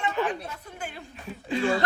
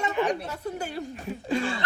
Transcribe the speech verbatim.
സുന്ദരം